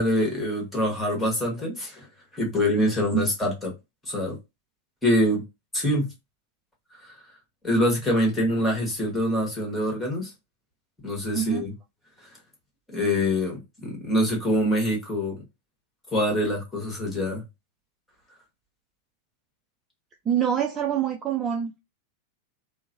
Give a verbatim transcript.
eh, trabajar bastante y poder iniciar una startup. O sea, que sí, es básicamente en la gestión de donación de órganos. No sé Ujú. si, eh, no sé cómo México cuadre las cosas allá. No es algo muy común.